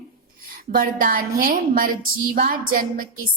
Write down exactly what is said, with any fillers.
वरदान है मर जीवा जन्म किस